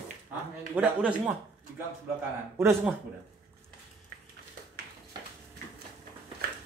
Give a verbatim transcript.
Hah? Udah, udah semua. Di gang sebelah kanan. Udah semua. Udah.